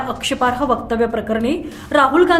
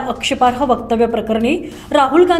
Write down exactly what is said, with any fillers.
आक्षेपार्ह वक्तव्य प्रकरणी राहुल गांधी